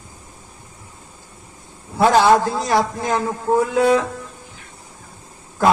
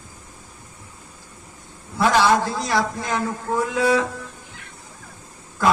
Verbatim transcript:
हर आदमी अपने अनुकूल